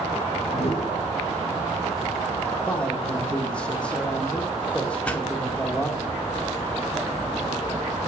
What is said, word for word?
five nineteen six around it, that's something like that.